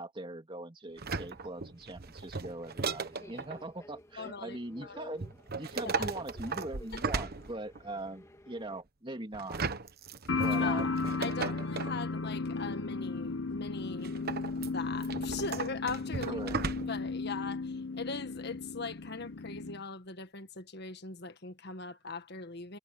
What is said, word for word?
out there going to gay clubs in San Francisco every night, you know? I mean, you could, you could if you wanted to, you do whatever you want, but, um, you know, maybe not. But, um, I definitely had, like, a mini, mini that after, like, but, yeah, it is, it's, like, kind of crazy all of the different situations that can come up after leaving.